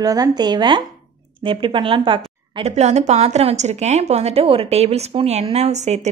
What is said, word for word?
இவ்வளோதான் தேவை. இது எப்படி பண்ணலான்னு பார்க்க அடுப்பில் வந்து பாத்திரம் வச்சுருக்கேன். இப்போ வந்துட்டு ஒரு டேபிள் ஸ்பூன் எண்ணெய் சேர்த்து